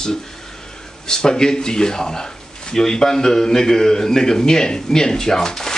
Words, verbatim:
是 spaghetti 也好了，有一般的那个那个面面条，